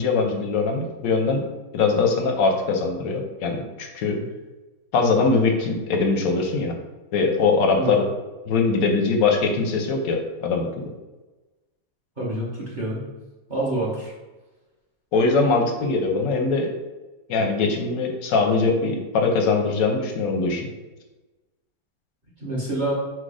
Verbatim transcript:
yalan gibi öğrenmek bu yönden biraz daha sana artı kazandırıyor. Yani çünkü fazladan müvekkil edinmiş oluyorsun ya ve o Evet. Arapların gidebileceği başka kimsesi yok ya adam akıllı. Tabii canım, Türkiye'de az vardır. O yüzden mantıklı geliyor bana. Hem de yani geçimimi sağlayacak bir para kazandıracağını düşünüyorum bu işin. Peki mesela